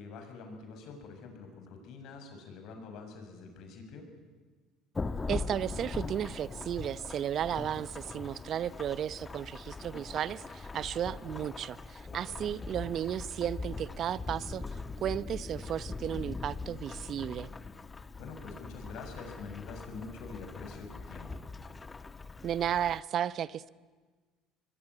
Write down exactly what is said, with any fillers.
que baje la motivación, por ejemplo, con rutinas o celebrando avances desde el principio. Establecer rutinas flexibles, celebrar avances y mostrar el progreso con registros visuales ayuda mucho. Así, los niños sienten que cada paso cuenta y su esfuerzo tiene un impacto visible. Bueno, pues muchas gracias, me ayudaste mucho y aprecio tu tiempo. De nada, sabes que aquí estoy.